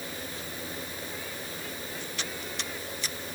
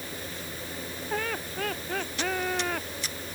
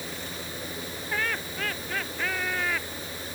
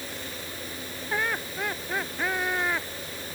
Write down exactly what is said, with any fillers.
(no speech)